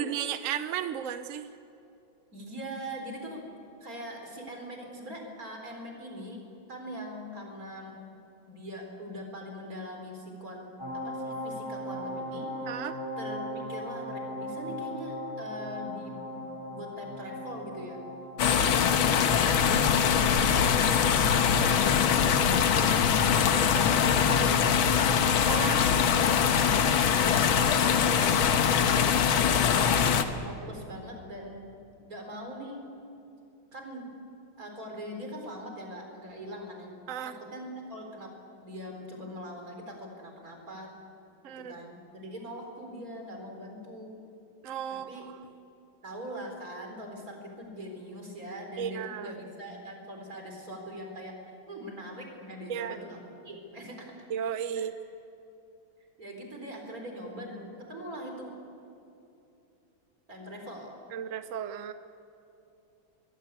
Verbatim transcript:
Dunianya Ant-Man bukan sih? Iya, jadi tuh kayak si Ant-Man sebenarnya uh, Ant-Man ini kan yang karena dia udah paling mendalami si kuant apa sih fisika kuantum ini, huh? terpikirlah mereka bisa nih kayaknya uh, di buat time travel gitu ya. Fokus banget dan nggak mau nih kan uh, keluarganya dia kan selamat ya nggak nggak hilang kan ya. Uh. Takutnya kalau kenapa dia coba melawan lagi takut kenapa-napa hmm. gitu kan. Jadi dia nolak tuh dia nggak mau bantu. Oh. Tapi tau lah kan Tony Stark itu jenius ya dan yeah. dia juga bisa kan kalau misalnya ada sesuatu yang kayak hmm, menarik kan dia yeah. coba tuh yoi ya gitu deh akhirnya dia nyoba dan ketemu lah itu time travel time travel uh.